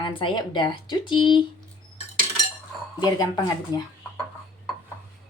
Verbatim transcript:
Tangan saya udah cuci biar gampang aduknya.